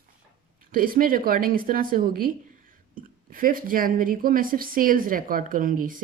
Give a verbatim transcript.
तो इसमें रिकॉर्डिंग इस तरह से होगी, फिफ्थ जनवरी को मैं सिर्फ सेल्स रिकॉर्ड करूँगी।